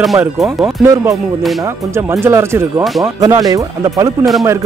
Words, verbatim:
நிறமா இருக்கும். இன்னொரு பாம்பு பார்த்தீங்கன்னா கொஞ்சம் மஞ்சள் அரைச்சி இருக்கும். அதனாலே அந்த பழுப்பு நிறமா இருக்கு